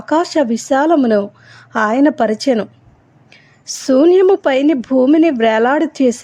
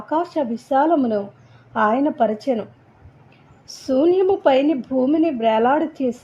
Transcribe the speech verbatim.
ఆకాశ విశాలమును ఆయన పరిచెను. శూన్యము పైని భూమిని వ్రేలాడి చేసి